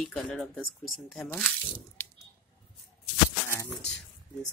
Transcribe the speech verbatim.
color of this chrysanthemum, and this